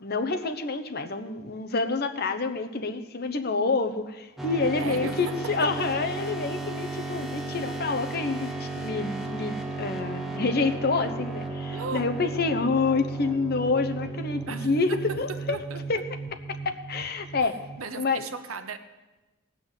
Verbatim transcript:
não recentemente, mas há uns anos atrás eu meio que dei em cima de novo. E ele meio que, aham, ele meio que me, tipo, me tirou pra louca e me, me uh, rejeitou, assim, né? Daí eu pensei, ai, que nojo, não acredito, não sei o quê. É, mas eu fiquei mas... chocada.